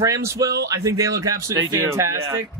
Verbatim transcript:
Framswell, I think they look absolutely they fantastic. Do, yeah.